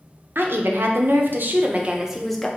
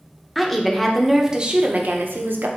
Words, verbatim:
I even had the nerve to shoot him again as he was go-